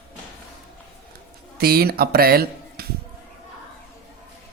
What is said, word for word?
तीन अप्रैल